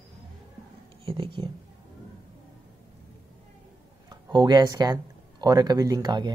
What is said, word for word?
ये देखिए हो गया स्कैन और एक अभी लिंक आ गया।